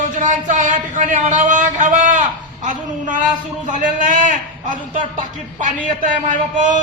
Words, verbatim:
योजनांचा या ठिकाणी आढावा घ्यावा। अजून उन्हाळा सुरू झालेला नाही, अजून तर टाकीत पाणी येत आहे मायबाप।